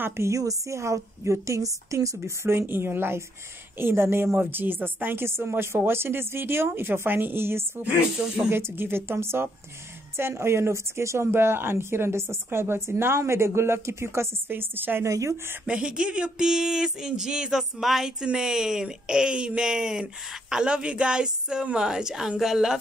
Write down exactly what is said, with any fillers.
happy. You will see how your things things will be flowing in your life in the name of Jesus. Thank you so much for watching this video. If you're finding it useful, please don't forget to give a thumbs up, turn on your notification bell, and hit on the subscribe button. Now may the good Lord keep you, cause his face to shine on you. May he give you peace in Jesus' mighty name. Amen. I love you guys so much, and God loves